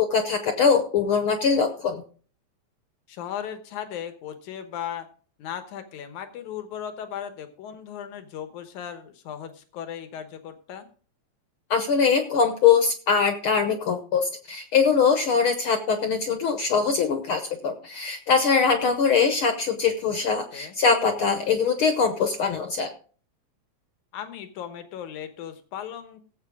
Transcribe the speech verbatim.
পোকা থাকাটাও উর্বর মাটির লক্ষণ। শহরের ছাদে পচে বা না থাকলে মাটির উর্বরতা বাড়াতে কোন ধরনের জৈব সার সহজ করে এই কার্যকরটা? আসলে কম্পোস্ট আর টার্মে কম্পোস্ট এগুলো শহরের ছাদ বাগানের জন্য সহজ এবং কার্যকর। তাছাড়া রান্নাঘরে শাকসবজির খোসা, ওকে। চা পাতা এগুলো দিয়ে কম্পোস্ট বানানো যায়। আমি টমেটো, লেটুস, পালং